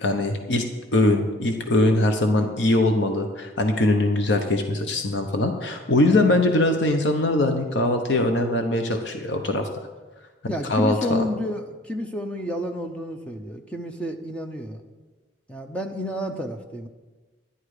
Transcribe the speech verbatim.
Yani ilk öğün, ilk öğün her zaman iyi olmalı. Hani gününün güzel geçmesi açısından falan. O yüzden bence biraz da insanlar da hani kahvaltıya önem vermeye çalışıyor ya o tarafta. Hani Ya kimisi kahvaltı onun falan. diyor, kimisi onun yalan olduğunu söylüyor. Kimisi inanıyor. Ya ben inanan taraftayım.